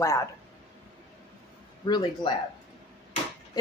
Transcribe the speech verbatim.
glad. Really glad.